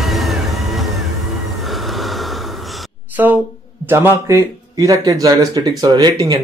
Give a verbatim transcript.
So, ஜமாக்கு Iraq ஜைலஸ் கிரிட்டிக்ஸோட rating என்ன?